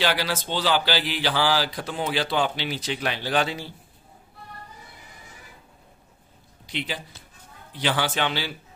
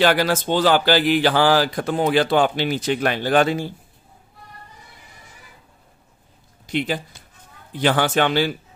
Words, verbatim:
क्या करना, सपोज आपका ये यहाँ खत्म हो गया तो आपने नीचे एक लाइन लगा देनी, ठीक है। यहाँ से हमने